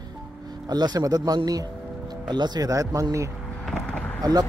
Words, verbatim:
अल्लाह से मदद मांगनी है, अल्लाह से हिदायत मांगनी है। अल्लाह